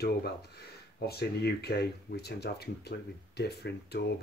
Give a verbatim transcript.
doorbell. Obviously in the U K we tend to have a completely different doorbell.